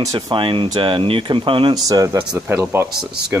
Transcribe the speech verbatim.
To find uh, new components, uh, that's the pedal box that's going